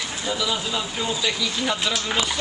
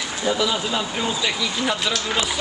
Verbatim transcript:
Ja to nazywam pryłów techniki nadzoru rozsądku.